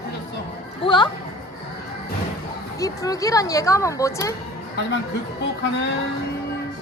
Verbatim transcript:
뭐야? 이 불길한 예감은 뭐지? 하지만 극복하는